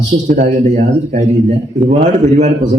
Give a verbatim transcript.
അസ്വസ്ഥരാകേണ്ട യാതൊരു കാര്യമില്ല. ഒരുപാട് പരിപാടി പ്രസംഗം